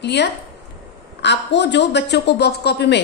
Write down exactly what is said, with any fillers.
Clear? आपको जो बच्चों को बॉक्स कॉपी में